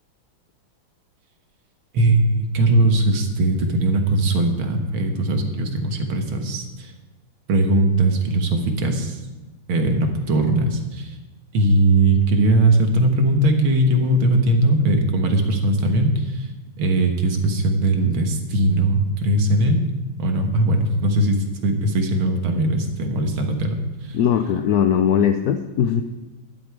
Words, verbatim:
Eh, Carlos, este, te tenía una consulta. Eh, tú sabes que yo tengo siempre estas preguntas filosóficas eh, nocturnas. Y quería hacerte una pregunta que llevo debatiendo eh, con varias personas también, eh, que es cuestión del destino. ¿Crees en él o no? Ah, bueno, no sé si estoy, estoy siendo también este, molestándote, ¿no? No, cla- no, no molestas.